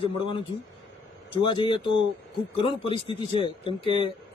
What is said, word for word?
જે મળવાનું છું જોવા જઈએ તો ખૂબ કરુણ પરિસ્થિતિ છે, કેમ કે